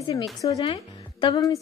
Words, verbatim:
से मिक्स हो जाएं तब हम